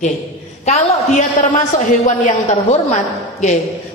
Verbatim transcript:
Nggih. Kalau dia termasuk hewan yang terhormat, nggih,